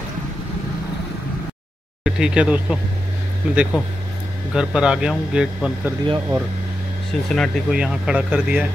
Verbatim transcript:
ठीक है दोस्तों, मैं देखो घर पर आ गया हूँ, गेट बंद कर दिया और सिंसिनाटी को यहाँ खड़ा कर दिया है।